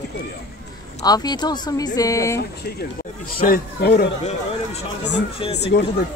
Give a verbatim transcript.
Afiyet olsun bize. Şey, doğru. Sizin sigorta da